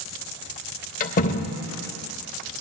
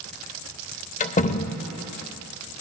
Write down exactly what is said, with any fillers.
(no speech)